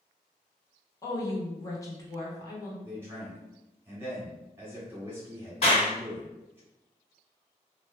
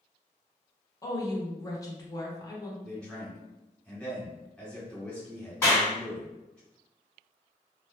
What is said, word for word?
Oh, you wretched dwarf, I will... They drank, and then, as if the whiskey had nothing to do,